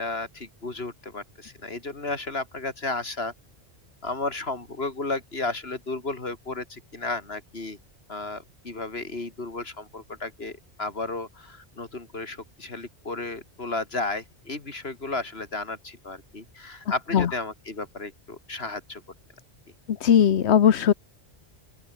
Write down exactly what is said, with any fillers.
আ ঠিক বুঝে উঠতে পারতেছি না। এজন্য আসলে আপনার কাছে আসা। আমার সম্পর্কগুলা কি আসলে দুর্বল হয়ে পড়েছে কিনা? নাকি আ কিভাবে এই দুর্বল সম্পর্কটাকে আবারও নতুন করে শক্তিশালী করে তোলা যায়? এই বিষয়গুলো আসলে জানার ছিল আরকি। আপনি আচ্ছা। যদি আমাকে এই ব্যাপারে একটু সাহায্য করতেন আরকি। জি, অবশ্যই।